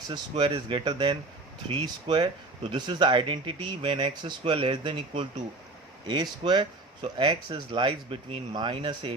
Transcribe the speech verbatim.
x square is greater than three square. So this is the identity when x square less than equal to a square. So x is lies between minus a